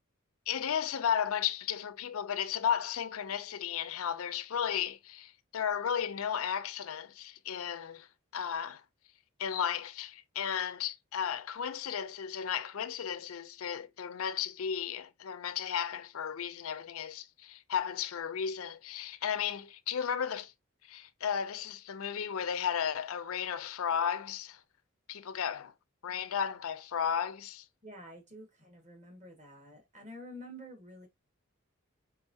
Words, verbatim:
It is about a bunch of different people, but it's about synchronicity and how there's really there are really no accidents in uh, in life, and uh, coincidences are not coincidences. They're they're meant to be. They're meant to happen for a reason. Everything is happens for a reason. And I mean, do you remember the? Uh, this is the movie where they had a, a rain of frogs. People got rained on by frogs. Yeah, I do kind of remember that. And I remember really